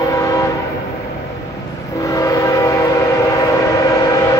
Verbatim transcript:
(no speech)